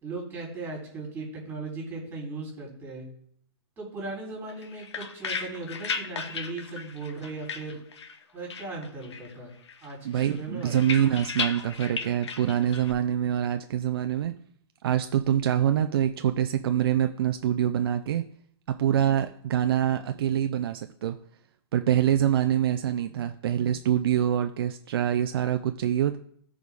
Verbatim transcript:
लोग कहते हैं आजकल की टेक्नोलॉजी का इतना यूज़ करते हैं, तो पुराने ज़माने में कुछ ऐसा नहीं होता था कि नेचुरली सब बोल रहे या फिर मतलब क्या अंतर होता था आज के भाई समय में और अभी? ज़मीन आसमान का फ़र्क है पुराने ज़माने में और आज के ज़माने में। आज तो तुम चाहो ना तो एक छोटे से कमरे में अपना स्टूडियो बना के आप पूरा गाना अकेले ही बना सकते हो। पर पहले ज़माने में ऐसा नहीं था, पहले स्टूडियो ऑर्केस्ट्रा ये सारा कुछ चाहिए होता